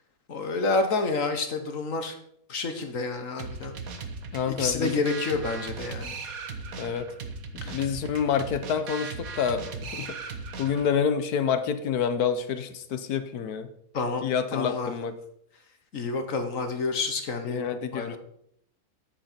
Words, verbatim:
O öyle Erdem ya işte durumlar bu şekilde yani harbiden. Kanka, İkisi de biz- gerekiyor bence de yani. Evet. Biz şimdi marketten konuştuk da bugün de benim şey market günü, ben bir alışveriş listesi yapayım ya. Tamam İyi tamam hatırlattın abi. bak. İyi bakalım hadi görüşürüz kendine. İyi, hadi Bay bay. görüşürüz.